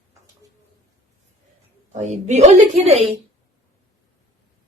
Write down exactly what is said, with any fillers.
طيب بيقول لك هنا ايه؟